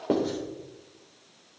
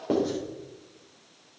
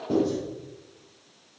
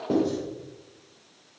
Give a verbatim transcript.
(no speech)